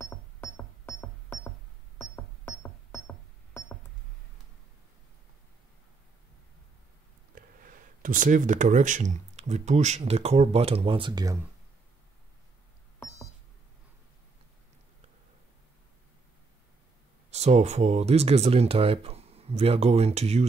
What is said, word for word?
To save the correction, we push the core button once again. So for this gasoline type, we are going to use